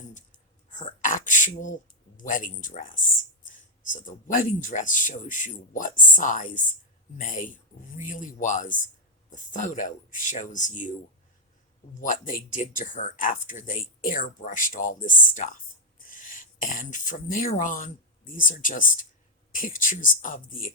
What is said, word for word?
and her actual wedding dress. So the wedding dress shows you what size May really was. The photo shows you what they did to her after they airbrushed all this stuff. And from there on, these are just pictures of the